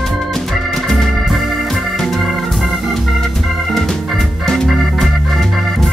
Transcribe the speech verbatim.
(no speech)